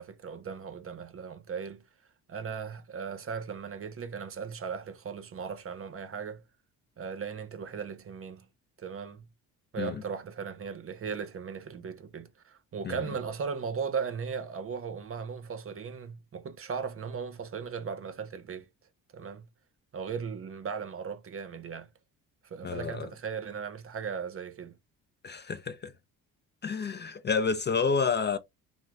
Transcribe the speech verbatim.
فكرة قدامها وقدام أهلها، وقمت قايل أنا آه، ساعة لما أنا جيت لك أنا مسألتش على أهلي خالص وما أعرفش عنهم أي حاجة، آه، لأن أنت الوحيدة اللي تهميني. تمام. وهي أكتر مم. واحدة فعلا، هي اللي هي اللي تهمني في البيت وكده. وكان من مم. آثار الموضوع ده إن هي أبوها وأمها منفصلين، ما كنتش أعرف إن هما منفصلين غير بعد ما دخلت البيت. تمام. أو غير من بعد ما قربت جامد يعني. ف- فلك أن آه. تتخيل إن أنا عملت حاجة زي كده. لا بس هو